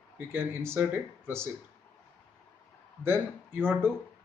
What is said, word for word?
we can insert it, press it. Then you have to